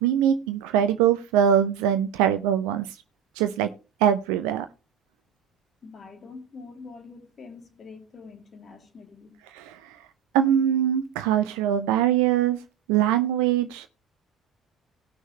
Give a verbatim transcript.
We make incredible films and terrible ones, just like everywhere. Why don't more Bollywood films break through internationally? Um, cultural barriers, language,